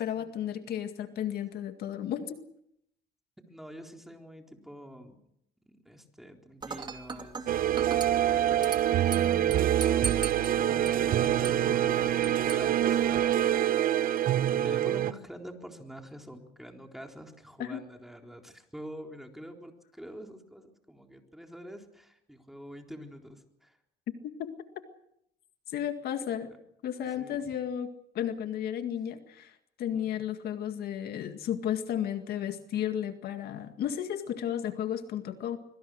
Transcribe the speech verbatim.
esperaba tener que estar pendiente de todo el mundo. No, yo sí soy muy tipo, este, tranquilo, me demoro más creando personajes o creando casas que jugando, la verdad. Juego, mira, creo, por- creo esas cosas como que tres horas y juego veinte minutos. Sí me pasa. O sea, antes Sí. yo, bueno, cuando yo era niña, tenía los juegos de supuestamente vestirle para... No sé si escuchabas de juegos punto com.